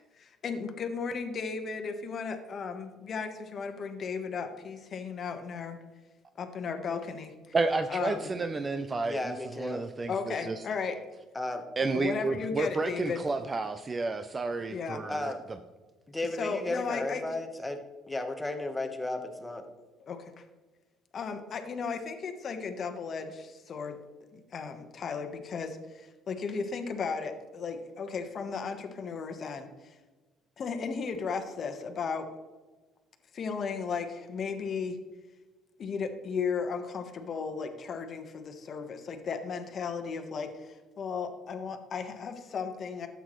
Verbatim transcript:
And good morning, David. If you want to, um, Yax, if you want to bring David up, he's hanging out in our, up in our balcony. I, I've tried um, sending him an invite. Yeah, this is too. One of the things. Okay, just, all right. Uh, and we, we're, we're breaking David. Clubhouse. Yeah, sorry yeah. for uh, the... David, so, are you getting no, our I, invites? I, yeah, we're trying to invite you up. It's not... Okay. Um, I, you know, I think it's like a double-edged sword, um, Tyler, because, like, if you think about it, like, okay, from the entrepreneur's end, and he addressed this about feeling like maybe you, you're uncomfortable, like, charging for the service, like that mentality of, like, well, I want, I have something